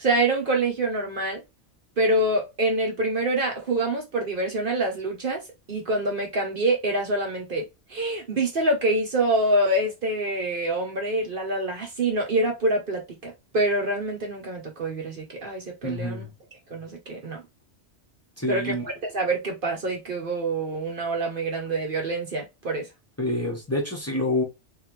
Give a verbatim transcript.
O sea, era un colegio normal, pero en el primero era, jugamos por diversión a las luchas y cuando me cambié era solamente, ¿viste lo que hizo este hombre? La, la, la, sí, no, y era pura plática, pero realmente nunca me tocó vivir así que, ay, se peleó, uh-huh. no sé qué, no sé qué, no. Sí. Pero qué fuerte saber qué pasó y que hubo una ola muy grande de violencia por eso. Sí, de hecho sí lo hubo.